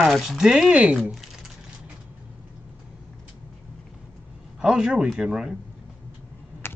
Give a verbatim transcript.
Dang. How was your weekend, Ryan?